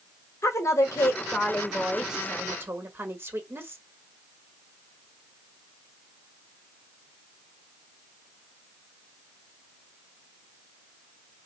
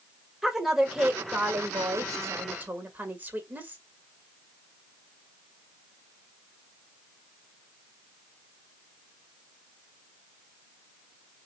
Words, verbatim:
"Have another cake, darling boy," she said in a tone of honeyed sweetness.